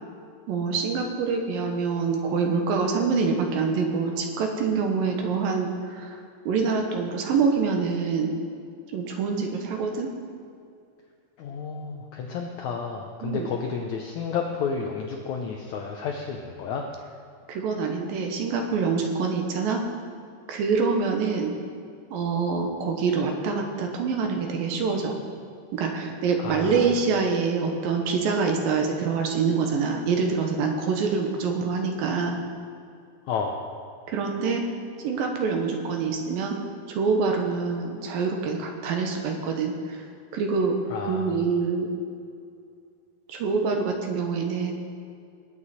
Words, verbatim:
뭐 싱가포르에 비하면 거의 물가가 삼분의 일 밖에 안 되고 집 같은 경우에도 한 우리나라 돈으로 삼억이면은 좀 좋은 집을 사거든. 오, 괜찮다. 근데 음. 거기도 이제 싱가포르 영주권이 있어야 살 수 있는 거야? 그건 아닌데 싱가포르 영주권이 있잖아. 그러면은 어 거기로 왔다 갔다 통행하는 게 되게 쉬워져. 그러니까 내가 아, 말레이시아에 어떤 비자가 있어야지 들어갈 수 있는 거잖아. 예를 들어서 난 거주를 목적으로 하니까. 어. 그런데 싱가포르 영주권이 있으면 조호 바로는 자유롭게 가- 다닐 수가 있거든. 그리고 아, 그 조호 바루 같은 경우에는